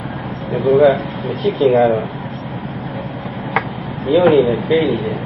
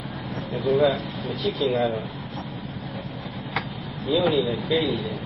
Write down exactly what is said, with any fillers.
ဒီကောကမချစ်ခင်ကတော့ရုပ်အနေနဲ့ပေးနေတယ်